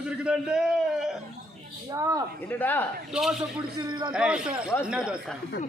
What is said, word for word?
இருக்குதாண்டே யா என்னடா தோசை பிடிச்சிருக்குடா தோசை என்ன தோசை